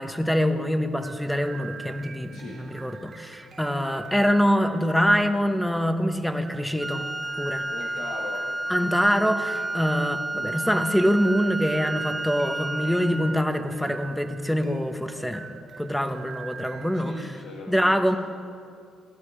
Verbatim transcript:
su Italia uno, io mi baso su Italia uno perché M T V, non mi ricordo. Uh, erano Doraemon, uh, come si chiama il criceto pure? Antaro, uh, vabbè, Rossana, Sailor Moon, che hanno fatto milioni di puntate, può fare competizione con forse con Dragon Ball, no, con Dragon Ball no. Dragon